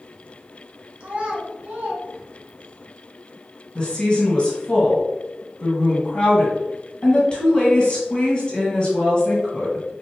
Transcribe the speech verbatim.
The season was full, the room crowded, and the two ladies squeezed in as well as they could.